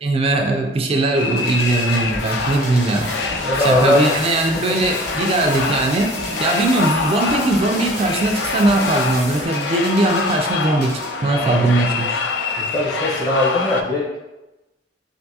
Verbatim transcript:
Elime bir şeyler ilgilenirim belki ne bileyim ya. Şaka bir yana yani böyle giderdik yani. Ya bilmiyorum zombi peki zombi karşına çıksa ne yapardın abi? Mesela derin bir anda karşına zombi çıktı. Ne yapardın mesela? Mesela işte sıra aldım ya bir